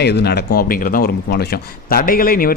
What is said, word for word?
எது நடக்கும் அப்படிங்கிறது தான் ஒரு முக்கியமான விஷயம். தடைகளை நிவர்த்தி